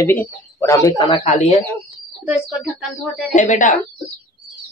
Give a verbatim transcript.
भी और हम भी खाना खा लिए तो इसको ढक्कन धो दे रहे हैं बेटा।